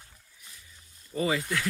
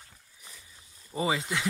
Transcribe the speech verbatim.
Oh, este...